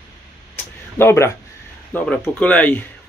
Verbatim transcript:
Dobra, dobra, po kolei.